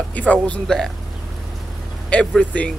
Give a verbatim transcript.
If I wasn't there, everything